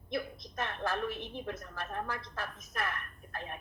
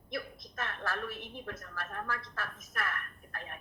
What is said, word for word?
yuk kita lalui ini bersama-sama, kita bisa, kita